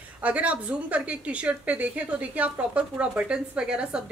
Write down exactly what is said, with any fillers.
अगर आप जूम करके एक टी शर्ट पे देखें तो देखिए आप प्रॉपर पूरा बटन्स वगैरह सब